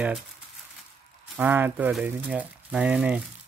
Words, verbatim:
Lihat. Ah, tuh ada ini ya. Nah ini nih.